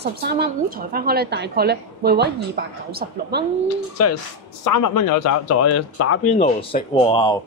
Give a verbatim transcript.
十三蚊，咁除翻開咧，大概咧每位二百九十六蚊。即係三百蚊有找就可以打邊爐食和牛，